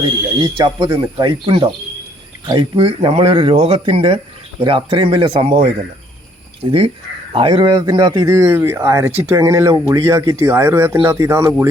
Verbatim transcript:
ഈ ചപ്പ് തിന്ന് കയ്പുണ്ടാവും. കയ്പ് നമ്മളൊരു രോഗത്തിൻ്റെ ഒരു അത്രയും വലിയ സംഭവം ഇതല്ല. ഇത് ആയുർവേദത്തിൻ്റെ അകത്ത് ഇത് അരച്ചിട്ട് എങ്ങനെയല്ല ഗുളികയാക്കിയിട്ട് ആയുർവേദത്തിൻ്റെ അകത്ത് ഇതാണ് ഗുളിക